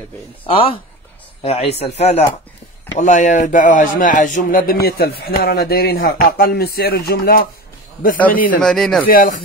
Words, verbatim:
اه يا عيسى الفالة والله يبيعوها جماعة جملة ب مية ألف، احنا رانا دايرينها أقل من سعر الجملة ب ثمانين ألف فيها